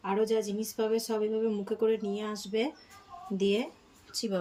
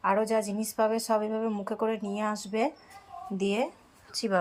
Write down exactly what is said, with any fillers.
আরও যা জিনিস পাবে সব এভাবে মুখে করে নিয়ে আসবে, দিয়ে চিবাবে।